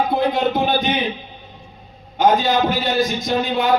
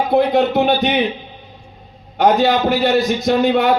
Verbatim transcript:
કોઈ કરતું નથી। આજે આપણે જ્યારે શિક્ષણની વાત